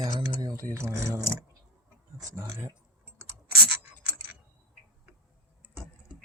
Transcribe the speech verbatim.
Yeah, I'm gonna be able to use one of the other one. That's not it.